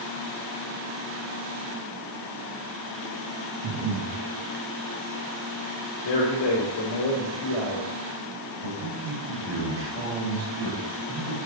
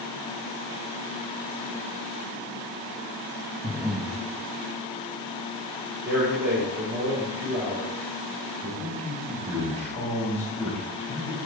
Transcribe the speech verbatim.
Every day for more than two hours.